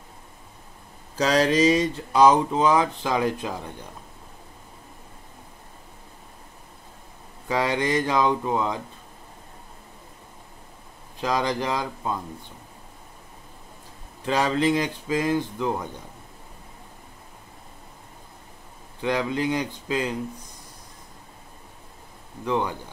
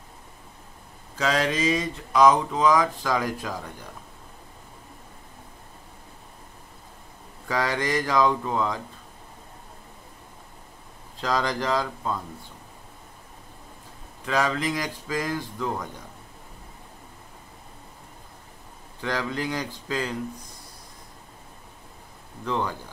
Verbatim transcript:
carriage outward साढ़े चार हजार, कैरेज आउटवर्ड चार हजार पाँच सौ, ट्रैवलिंग एक्सपेंस दो हजार, ट्रैवलिंग एक्सपेंस दो हजार,